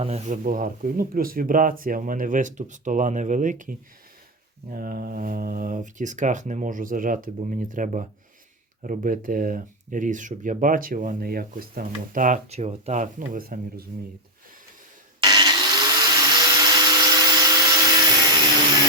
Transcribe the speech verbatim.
за болгаркою. Ну, плюс вібрація, у мене виступ стола невеликий. В тисках не можу зажати, бо мені треба робити різ, щоб я бачив, а не якось там отак чи отак. Ну, ви самі розумієте.